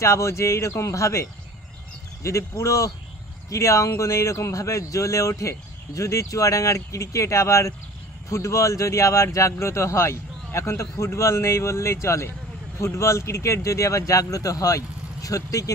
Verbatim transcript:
চাবো যে এইরকমভাবে যদি পুরো ক্রীড়া অঙ্গন এইরকমভাবে জ্বলে ওঠে, যদি চুয়াডাঙ্গার ক্রিকেট আবার ফুটবল যদি আবার জাগ্রত হয়, এখন তো ফুটবল নেই বললেই চলে, ফুটবল ক্রিকেট যদি আবার জাগ্রত হয় সত্যি